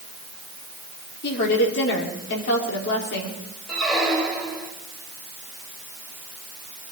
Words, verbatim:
He heard it at dinner and felt it a blessing.